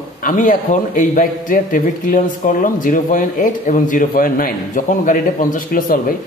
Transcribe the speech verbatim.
আমি এখন এই বাইকটা ট্রাফিক ক্লিয়ারেন্স করলাম জিরো পয়েন্ট এইট এবং জিরো পয়েন্ট নাইন। যখন গাড়িটা পঞ্চাশ কিলো চলবে